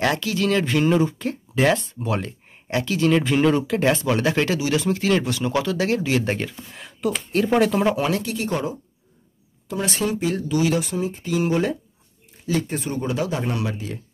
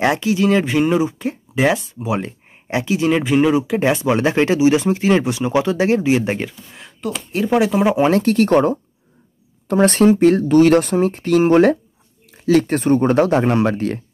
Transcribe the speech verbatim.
একই জিনের ভিন্ন রূপকে ড্যাশ বলে, একই জিনের ভিন্ন রূপকে ড্যাশ বলে। দেখো এটা দুই দশমিক তিনের প্রশ্ন, কত দাগের? দুইয়ের দাগের। তো এরপরে তোমরা অনেকে কি করো, তোমরা সিম্পল দুই দশমিক তিন বলে লিখতে শুরু করে দাও দাগ নাম্বার দিয়ে।